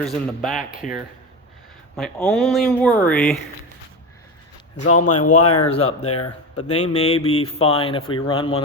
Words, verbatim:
in the back here. My only worry is all my wires up there, but they may be fine if we run one